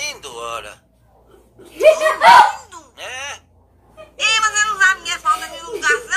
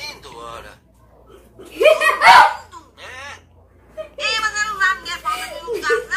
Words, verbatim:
Lindo, ora. Lindo? É. Ih, mas eu não usava ninguém falta de lugar.